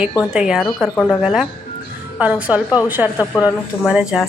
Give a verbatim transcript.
ಬೇಕು ಅಂತ ಯಾರೂ ಕರ್ಕೊಂಡೋಗಲ್ಲ. ಅವ್ನಿಗೆ ಸ್ವಲ್ಪ ಹುಷಾರು ತಪ್ಪುರೂ ತುಂಬಾ ಜಾಸ್ತಿ